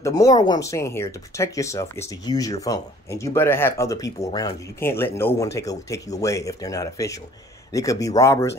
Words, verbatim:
The moral what I'm saying here, to protect yourself, is to use your phone. And you better have other people around you. You can't let no one take, a, take you away if they're not official. They could be robbers.